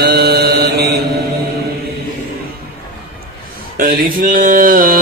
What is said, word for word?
آمين. ألف لام